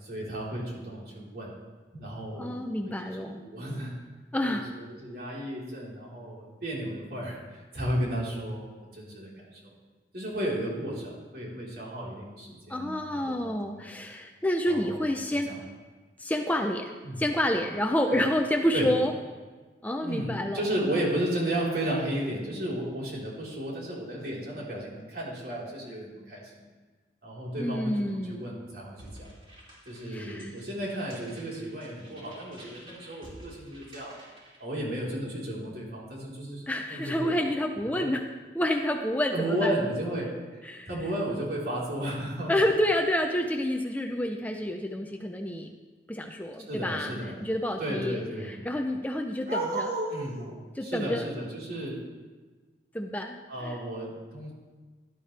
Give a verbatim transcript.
所以他会主动去问，然后哦，明我会白了。就是我我有时候就是压抑一阵，然后别扭一会儿，才会跟他说我真实的感受。就是会有一个过程，会会消耗一定的时间，然后才哦，会那就说你会先讲完。先挂脸嗯。先挂脸，然后然后先不对对对。说？哦，明白嗯，就了。是我也不是真的要非常黑脸，就是我我选择不说，但是我的脸上的表情看得出来，我就是有点不开心，然后对方会主动去问，嗯。我才会去讲。就是我现在看来觉得这个习惯也不好，但我觉得那个时候我的个性就是这样，我也没有真的去折磨对方，但是就是那那万一他不问呢？万一他不问他不怎么办？问我就会他不问我就会发作。对啊对啊，就是这个意思，就是如果一开始有些东西可能你不想说，是对吧？的是的，你觉得不好对对听，对。然后你然后你就等着嗯，就是等着的是的，就是怎么办？啊，我通